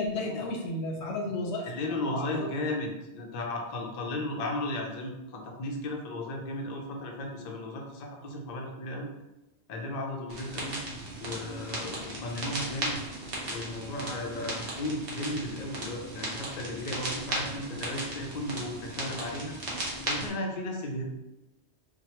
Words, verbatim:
اتضايقت أوي في ال في عدد الوظائف قللوا الوظايف جامد، ده ع قل قللوا عملوا يعني زي ك تقنيص كده في الوظايف جامد أوي الفترة اللي فاتت، بسبب إن وزارة الصحة بتصرف مبالغ كبيرة أوي، قللوا عدد الوظايف أوي و وقننوها جامد، والموضوع بقى بقى إيه ليميتد أوي دلوقتي، يعني حتى اللي بيلاقي وظيفة عادي أنت دلوقتي تلاقي كله بيتقدم عليها، وفي ها في ناس